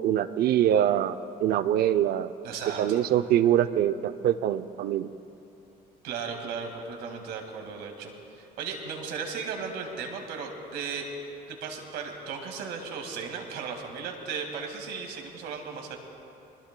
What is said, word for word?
una tía, una abuela, que Exacto. también son figuras que, que afectan a la familia. Claro, claro, completamente de acuerdo, de hecho. Oye, me gustaría seguir hablando del tema, pero eh, te pas- pare- tengo que hacer, de hecho, cena para la familia. ¿Te parece si seguimos hablando más